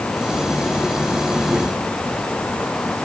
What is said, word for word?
(no speech)